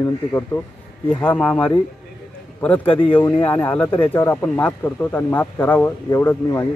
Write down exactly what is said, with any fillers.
विनंती करतो की हा महामारी परत कधी येऊ नये आणि आला तर याच्यावर आपण मात करतो आणि मात करावं एवढंच मी मागे